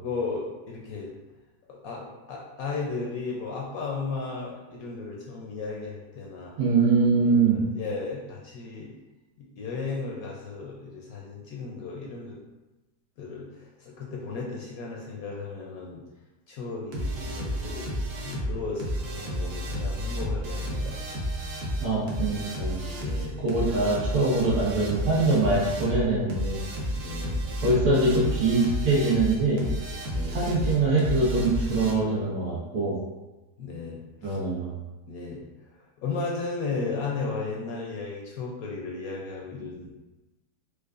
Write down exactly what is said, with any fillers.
뭐 이렇게 아 아 아이들이 뭐 아빠 엄마 이런 거를 처음 이야기할 때나 아니면 음. 예 같이 여행을 가서 이렇게 사진 찍은 거 이런 것들을 그때 보냈던 시간을 생각하면은 추억이 그것들이 누워서 보면 참 행복할 것 같습니다. 아 그러니까요. 그거 다 추억으로 만들어서 사진도 많이 찍고 해야 되는데 벌써 이제 좀 비슷해지는지 사진 찍는 횟수도 좀 줄어드는 것 같고 네. 그러네요. 네. 얼마 전에 아내와 옛날 이야기 추억거리를 이야기하고 이런